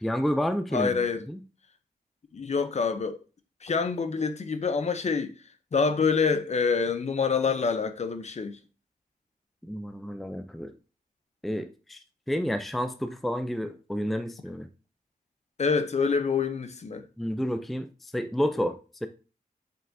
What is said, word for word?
Piyango var mı Hayır, hayır. kelimemizin? Yok abi. Piyango bileti gibi ama şey daha böyle e, numaralarla alakalı bir şey. Numaralarla alakalı. E, şey mi ya, şans topu falan gibi oyunların ismi mi? Evet, öyle bir oyunun ismi. Hmm, dur bakayım. Say- Loto. Say-